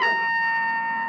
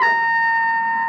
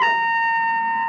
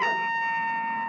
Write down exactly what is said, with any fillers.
(no speech)